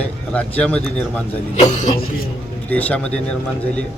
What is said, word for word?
राज्यामध्ये निर्माण झाली, देशामध्ये निर्माण झाली